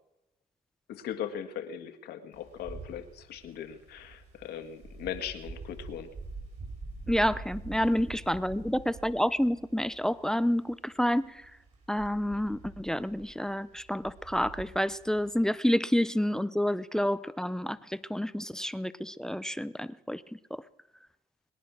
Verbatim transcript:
Es gibt auf jeden Fall Ähnlichkeiten, auch gerade vielleicht zwischen den ähm, Menschen und Kulturen. Ja, okay. Ja, da bin ich gespannt, weil in Budapest war ich auch schon, das hat mir echt auch ähm, gut gefallen. Ähm, und ja, da bin ich äh, gespannt auf Prag. Ich weiß, da sind ja viele Kirchen und so, also ich glaube, ähm, architektonisch muss das schon wirklich äh, schön sein, da freue ich mich drauf.